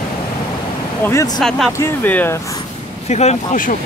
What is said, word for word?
On vient de se moquer, mais euh, c'est quand même trop chaud.